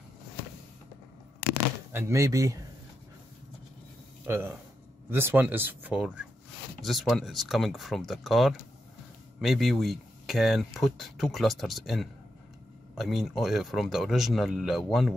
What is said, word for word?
and maybe uh, this one is for this one is coming from the car. Maybe we can put two clusters in, I mean uh, from the original uh, one